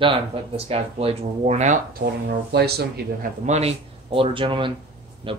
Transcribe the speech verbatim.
done. But this guy's blades were worn out. I told him to replace them. He didn't have the money. Older gentleman, no